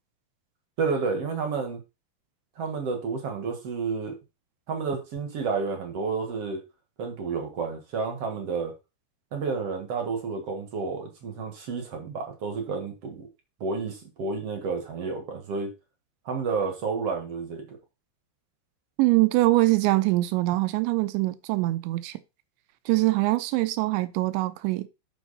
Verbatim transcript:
对对对，因为他们他们的赌场就是他们的经济来源很多都是跟赌有关，像他们的那边的人，大多数的工作基本上七成吧都是跟赌博弈博弈那个产业有关，所以他们的收入来源就是这个。嗯，对，我也是这样听说，然后好像他们真的赚蛮多钱，就是好像税收还多到可以